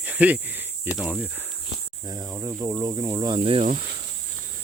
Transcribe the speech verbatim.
이동합니다. 네, 어느 정도 올라오긴 올라왔네요.